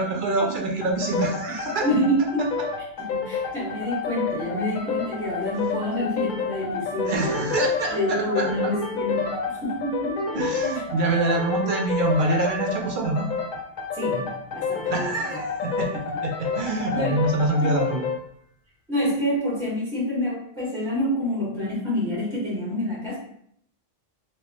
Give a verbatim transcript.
Mejor vamos a elegir la piscina. Ya me di cuenta, ya me di cuenta que ahora no puedo hacer fiesta de piscina. Ya me la pregunta del millón, ¿Valera haber hecho Chapuzón, no? Sí, bastante. No se nos olvida tampoco. No, es que por si a mí siempre me pues eran como los planes familiares que teníamos en la casa.